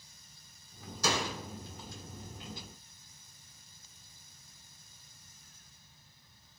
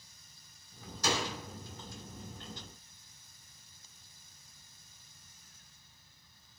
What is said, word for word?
(no speech)